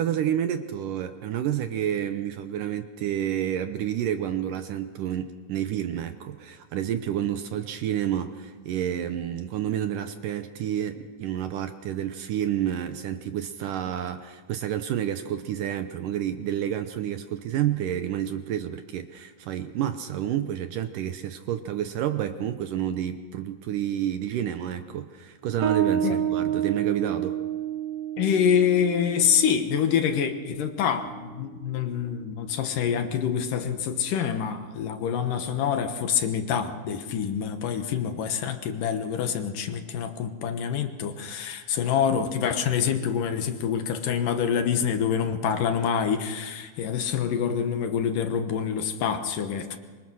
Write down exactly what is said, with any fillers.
La cosa che mi hai detto è una cosa che mi fa veramente rabbrividire quando la sento n- nei film, ecco. Ad esempio quando sto al cinema e mm, quando meno te l'aspetti in una parte del film eh, senti questa, questa canzone che ascolti sempre, magari delle canzoni che ascolti sempre e rimani sorpreso perché fai mazza, comunque c'è gente che si ascolta questa roba e comunque sono dei produttori di cinema, ecco. Cosa ne pensi al riguardo? Ti è mai capitato? E sì, devo dire che in realtà non, non so se hai anche tu questa sensazione, ma la colonna sonora è forse metà del film. Poi il film può essere anche bello, però se non ci metti un accompagnamento sonoro, ti faccio un esempio come ad esempio quel cartone animato della Disney dove non parlano mai, e adesso non ricordo il nome, quello del robot nello spazio, che